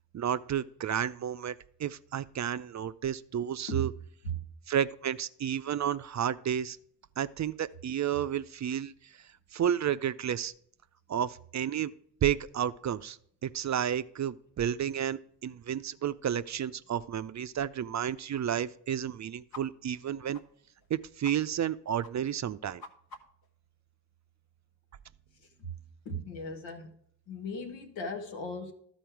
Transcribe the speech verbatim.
not a grand moment. If I can notice those uh, fragments even on hard days, I think the year will feel full regardless of any big outcomes. It's like uh, building an invincible collections of memories that reminds you life is meaningful even when it feels an ordinary sometime. Yes, and maybe that's all